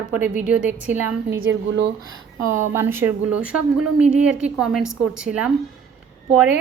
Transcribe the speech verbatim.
তারপরে ভিডিও দেখছিলাম নিজেরগুলো, মানুষেরগুলো, সবগুলো মিলিয়ে আর কি কমেন্টস করছিলাম। পরে